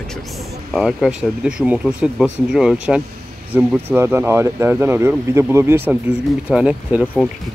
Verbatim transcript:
Açıyoruz. Arkadaşlar bir de şu motosiklet basıncını ölçen zımbırtılardan, aletlerden arıyorum. Bir de bulabilirsem düzgün bir tane telefon tutucu